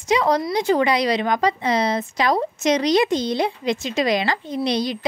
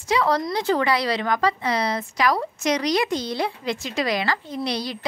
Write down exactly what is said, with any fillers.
ഒന്ന് ചൂടായി വരും. അപ്പം സ്റ്റൗ ചെറിയ തീയിൽ വെച്ചിട്ട് വേണം ഈ നെയ്യിട്ട്